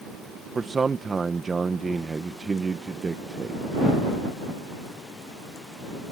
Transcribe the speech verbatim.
For some time, John Dean had continued to dictate.